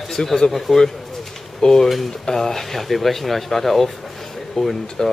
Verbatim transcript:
Super, super cool. Und äh, ja, wir brechen gleich weiter auf und äh,